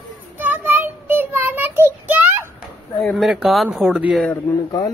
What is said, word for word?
तो दिलवाना ठीक है। मेरे कान फोड़ दिया यार, तूने कान